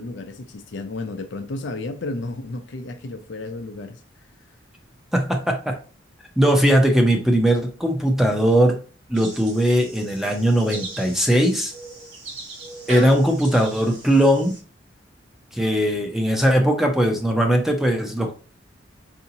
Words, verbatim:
lugares existían. Bueno, de pronto sabía, pero no, no creía que yo fuera a esos lugares. No, fíjate que mi primer computador lo tuve en el año noventa y seis. Era un computador clon que en esa época, pues normalmente, pues los